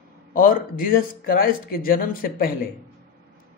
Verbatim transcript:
और Jesus Christ के जन्म से पहले